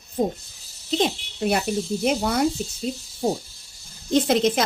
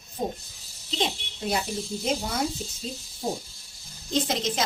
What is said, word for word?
Four. ठीक है, तो यहाँ पे लिख दीजिए वन सिक्सटी फोर। इस तरीके से